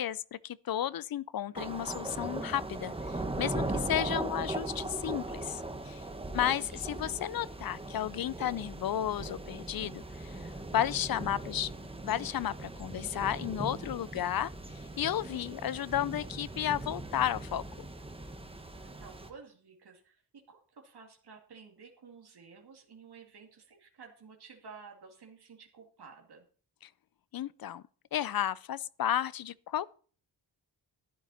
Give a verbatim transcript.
ideias para que todos encontrem uma solução rápida, mesmo que seja um ajuste simples. Mas se você notar que alguém está nervoso ou perdido, vale chamar para vale chamar para conversar em outro lugar e ouvir, ajudando a equipe a voltar ao foco. Ah, boas dicas. E como que eu faço para aprender com os erros em um evento sem ficar desmotivada ou sem me sentir culpada? Então, errar faz parte de qual